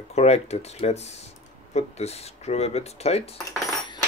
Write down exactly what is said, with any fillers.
correct it. Let's put the screw a bit tight.